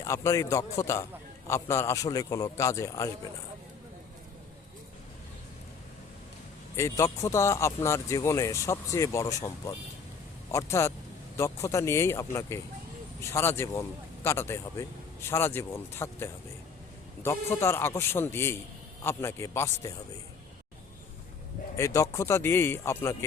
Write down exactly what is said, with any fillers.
আপনার এই দক্ষতা আপনার আসলে কোনো কাজে আসবে না। এই দক্ষতা আপনার জীবনে সবচেয়ে বড় সম্পদ, অর্থাৎ দক্ষতা নিয়েই আপনাকে সারা জীবন কাটাতে হবে, সারা জীবন থাকতে হবে। দক্ষতার আকর্ষণ দিয়েই আপনাকে বাঁচতে হবে, এই দক্ষতা দিয়েই আপনাকে